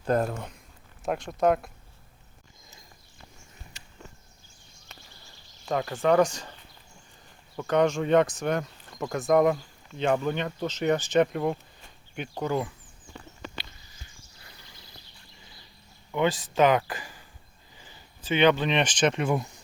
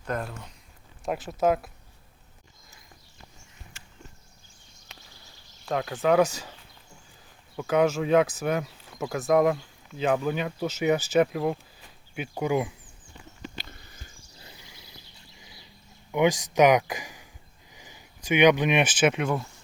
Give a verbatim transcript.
дерево. Так що так. Так, а зараз покажу, як себе показала яблуня, то що я щеплював під кору. Ось так. Цю яблуню я щеплював